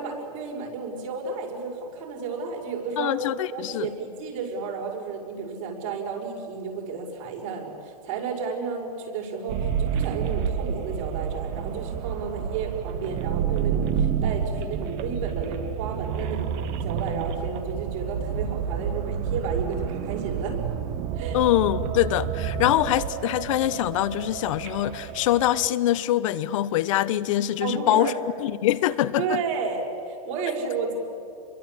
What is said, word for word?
把你愿意买那种胶带，就是好看的胶带，就有的时候胶带也是写笔记的时候，然后就是你比如说想粘一道例题，你就会给它裁下来，裁下来粘上去的时候，就不想用那种透明的胶带粘，然后就是放到它页旁边，然后用那种带就是那种 ribbon 的那种花纹的那种胶带，然后贴上去就觉得特别好看，那时候每贴完一个就可开心了。嗯，对的。然后我还还突然间想到，就是小时候收到新的书本以后，回家第一件事就是包书皮。对，我也是，我